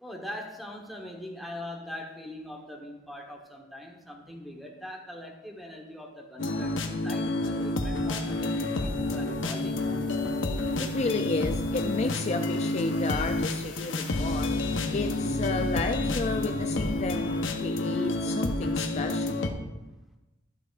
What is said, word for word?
Oh, that sounds amazing. I love that feeling of the being part of sometime, something bigger. The collective energy of the concert is like a different body. It really is. It makes you appreciate the artistry even more. It's uh, like you're witnessing them create something special.